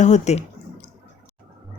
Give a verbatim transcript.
होते.